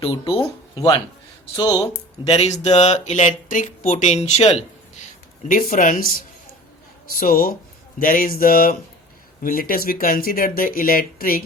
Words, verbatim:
two to one. So there is the electric potential difference. So there is the, let us we consider the electric